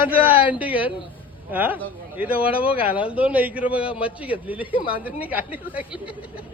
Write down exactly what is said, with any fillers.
Aunty घर हा इथं वडापाव घालायला दोन एक रुपये मच्छी घेतलेली मांजरीने खाली लागली.